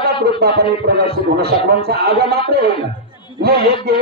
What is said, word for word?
रूपाने प्रदर्शित होणं शकलांचा आगा मात्र होईल हे योग्य